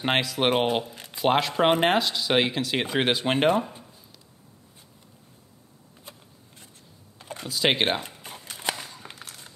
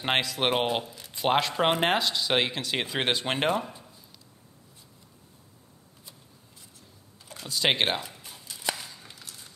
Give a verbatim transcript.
nice little Flash Pro nest, so you can see it through this window. Let's take it out.